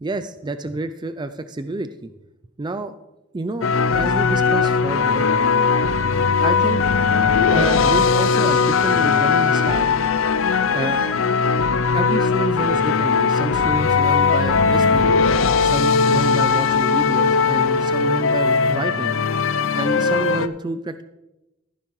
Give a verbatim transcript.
Yes, that's a great f- uh, flexibility. Now, you know, as we discuss further, I think uh, there's also a different learning style. Uh, every student learns differently. Some students learn by listening, some learn by watching videos, and some learn by writing, and some learn through prac-